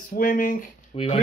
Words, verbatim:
swimming. We